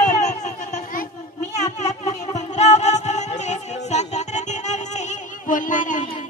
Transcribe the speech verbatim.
मी आपल्या पुढे पंधरा ऑगस्ट म्हणजे स्वातंत्र्य दिनाविषयी बोलणार आहे.